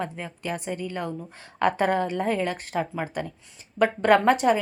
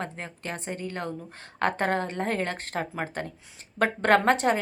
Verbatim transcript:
ಮದುವೆ ಆಗ್ತೀಯ, ಸರಿ ಇಲ್ಲ ಅವನು ಆ ಥರ ಎಲ್ಲ ಹೇಳೋಕ್ಕೆ ಸ್ಟಾರ್ಟ್ ಮಾಡ್ತಾನೆ. ಬಟ್ ಬ್ರಹ್ಮಚಾರಿ